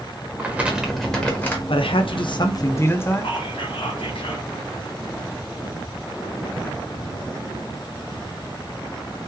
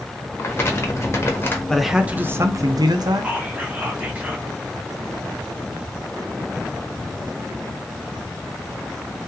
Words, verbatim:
But I had to do something, didn't I?